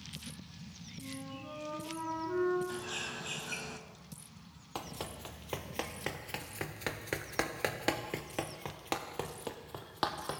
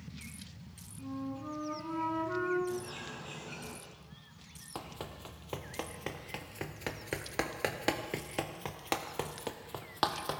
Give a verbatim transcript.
(no speech)